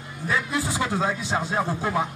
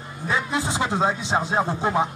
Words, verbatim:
Et puis, c'est ce que tu as dit, chargé à Bokoma.